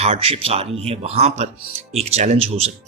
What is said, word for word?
hardships आ रही हैं, वहाँ पर एक चैलेंज हो सकता